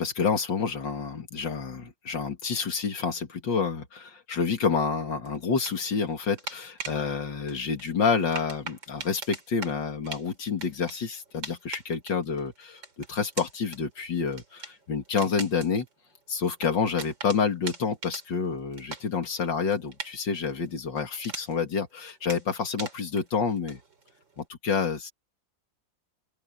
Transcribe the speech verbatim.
Parce que là, en ce moment, j'ai un j'ai un j'ai un petit souci, enfin, c'est plutôt, heu, je le vis comme un un gros souci, en fait. Heu, j'ai du mal à, mmh, à respecter ma ma routine d'exercice. C'est-à-dire que je suis quelqu'un de de très sportif depuis, heu, une quinzaine d'années. Sauf qu'avant, j'avais pas mal de temps parce que, heu, j'étais dans le salariat, donc tu sais, j'avais des horaires fixes, on va dire. J'avais pas forcément plus de temps, mais en tout cas,